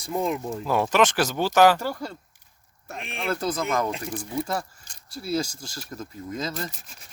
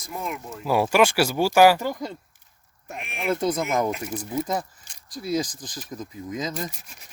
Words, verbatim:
Small boy. No, troszkę z buta. Trochę, tak, ale to za mało tego z buta. Czyli jeszcze troszeczkę dopiłujemy.